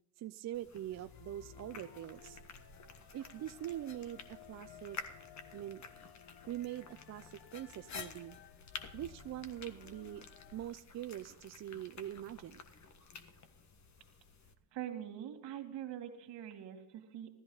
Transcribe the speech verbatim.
sincerity of those older tales. If Disney remade a classic, I mean, remade a classic princess movie, which one would be most curious to see reimagined? For me, I'd be really curious to see